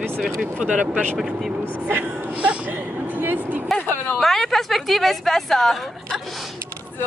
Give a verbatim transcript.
Wissen, ich bin von dieser Perspektive aus gesehen. Und hier ist die... Meine Perspektive ist besser.